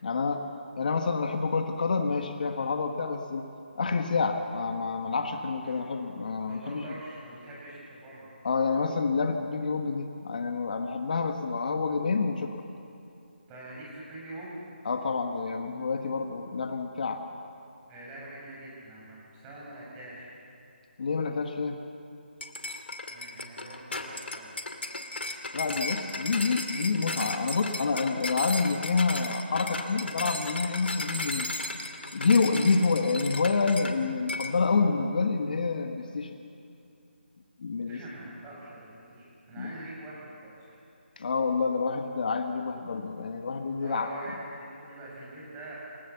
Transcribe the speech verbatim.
يعني انا يعني انا مثلا بحب كره القدم، ماشي فيها فرهضه وبتاع، بس اخري ساعه ما ما ما العبش اكتر من كده. بحب ما ما بحبش. ما بتحبش تتفرج؟ اه يعني مثلا لعبه البينج بونج دي يعني انا بحبها، بس هو جيمين وشكرا. انت ليك في البينج بونج؟ اه طبعا، دي من هواياتي برضه، لعبه ممتعه. هي لعبة جميلة جدا عامة، بس انا ما لعبتهاش. ليه ما لعبتهاش ليه؟ يعني الموضوع مكلف شوية. لا دي بص، دي دي دي متعه. انا بص، انا الالعاب اللي فيها حركه كتير بلعب منها ايه، مثلا دي دي دي هو الهوايه المفضله قوي بالنسبه لي، اللي هي البلاي ستيشن. بلاي ستيشن بلاي- انا بعشق البلاي ستيشن، انا عايز اجيب واحد دلوقتي. اه والله، ده الواحد عايز يجيب واحد برضه، يعني الواحد عايز اه يلعب. هو حتة ان هو يبقى في البيت ده